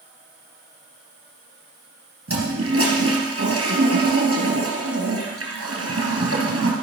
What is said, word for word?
(no speech)